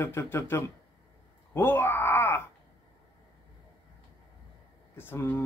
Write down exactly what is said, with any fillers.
chụp chụp chụp chụp. Wow.